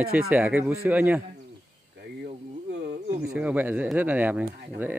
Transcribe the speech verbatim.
Chia sẻ cây vú sữa nha. Vú sữa vệ dễ rất là đẹp này, dễ